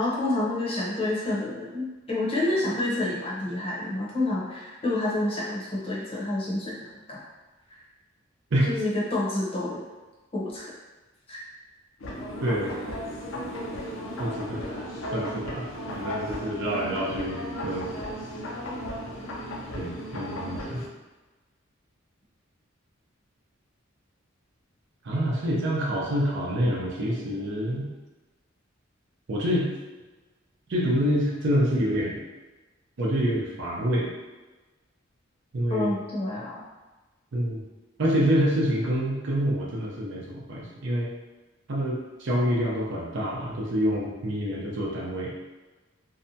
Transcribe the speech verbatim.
然后通常那个想对策的人，诶，我觉得那个想对策也蛮厉害的。然后通常如果他真的想得出对策，他的薪水很高，就是一个斗智斗勇过程。对，我觉得算是吧，反正就是绕来绕去，对，对，啊，所以这样考试考的内容，其实我觉得阅读这些真的是有点，我觉得有点乏味，因为嗯，对啊，嗯，而且这件事情跟跟我真的是没什么关系，因为它的交易量都很大嘛，都是用 million 就做单位，